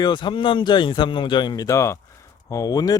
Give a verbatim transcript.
삼남자 인삼농장입니다. 어, 오늘은